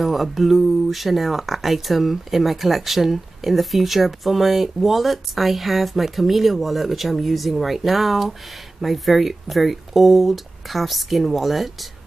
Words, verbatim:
a blue Chanel item in my collection in the future. For my wallets, I have my Camellia wallet, which I'm using right now, my very very old calfskin wallet,